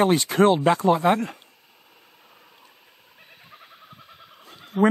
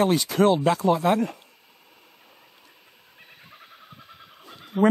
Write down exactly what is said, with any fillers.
belly's curled back like that.